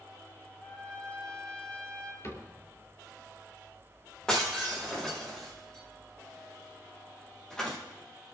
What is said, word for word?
(no speech)